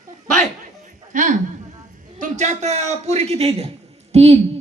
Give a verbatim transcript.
Bye हा तुमच्यात पुरी किती आहेत? तीन.